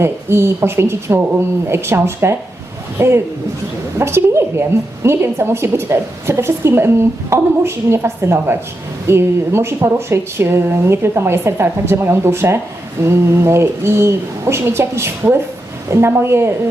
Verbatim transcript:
i poświęcić mu um, książkę. Yy, właściwie nie wiem. Nie wiem, co musi być. Przede wszystkim um, on musi mnie fascynować. I musi poruszyć yy, nie tylko moje serce, ale także moją duszę. Yy, I musi mieć jakiś wpływ na moje